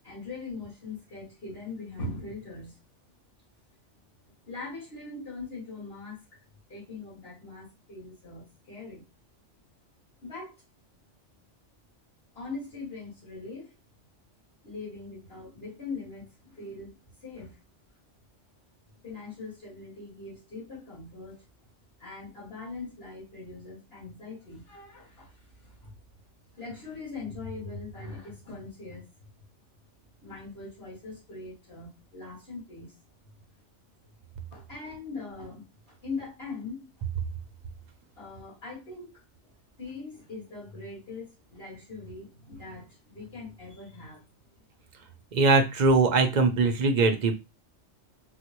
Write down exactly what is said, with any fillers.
and real emotions get hidden behind filters. Lavish living turns into a mask. Taking off that mask feels uh, scary. But honesty brings relief. Living without within limits feel safe. Financial stability gives deeper comfort, and a balanced life reduces anxiety. Luxury is enjoyable when it is conscious. Mindful choices create uh, lasting peace. And uh, in the end, uh, I think peace is the greatest luxury that we can ever have. Yeah, true. I completely get the